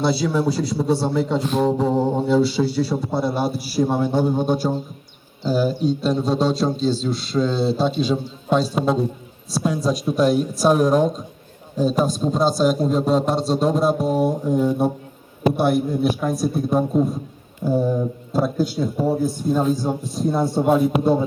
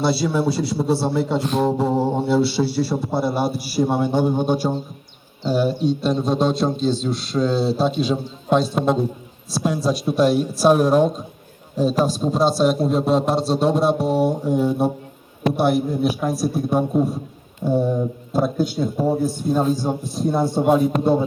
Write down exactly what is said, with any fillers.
na zimę musieliśmy go zamykać, bo, bo on miał już sześćdziesiąt parę lat. Dzisiaj mamy nowy wodociąg i ten wodociąg jest już taki, że Państwo mogą spędzać tutaj cały rok. Ta współpraca, jak mówię, była bardzo dobra, bo no, tutaj mieszkańcy tych domków praktycznie w połowie sfinalizowali budowę